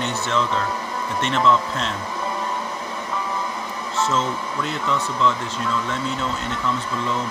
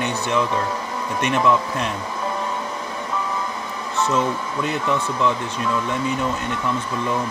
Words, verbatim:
Zelda, and think about Pan. So what are your thoughts about this? You know, let me know in the comments below.